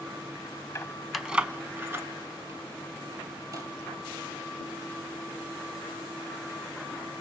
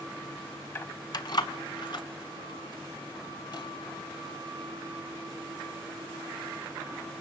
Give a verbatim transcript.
(no speech)